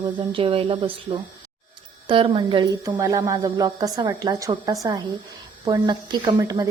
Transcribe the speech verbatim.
सर्वजण जेवायला बसलो. तर मंडळी, तुम्हाला माझा ब्लॉग कसा वाटला? छोटासा आहे, पण नक्की कमेंटमध्ये